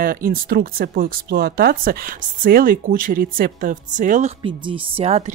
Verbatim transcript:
инструкция по эксплуатации с целой кучей рецептов, целых пятьдесят